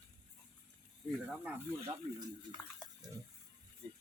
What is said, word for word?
นี่ระดับน้ำอยู่ระดับนี้